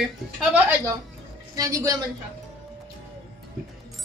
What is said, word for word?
Habang ano, naligo naman siya.